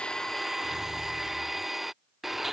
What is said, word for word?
(no speech)